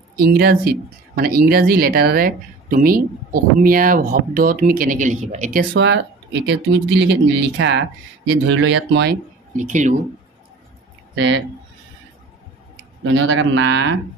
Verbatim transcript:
ইংৰাজীত মানে ইংৰাজী লেটাৰেৰে তুমি অসমীয়া শব্দ তুমি কেনেকৈ লিখিবা এতিয়া চোৱা এতিয়া তুমি যদি লিখা যে ধৰি লও ইয়াত মই লিখিলোঁ যে ধন্যবাদ না